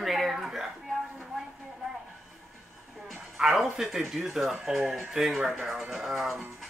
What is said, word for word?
Yeah. I don't think they do the whole thing right now. The, um,